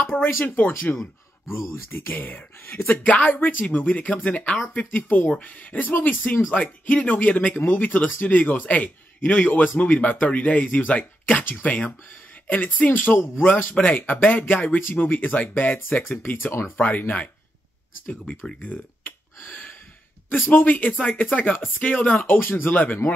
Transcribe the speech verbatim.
Operation Fortune, Ruse de Guerre. It's a Guy Ritchie movie that comes in at hour fifty-four. And this movie seems like he didn't know he had to make a movie till the studio goes, hey, you know you owe us a movie in about thirty days. He was like, got you, fam. And it seems so rushed. But hey, a bad Guy Ritchie movie is like bad sex and pizza on a Friday night. Still gonna be pretty good. This movie, it's like, it's like a scaled down Ocean's Eleven. More